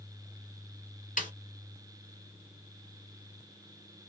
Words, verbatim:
(no speech)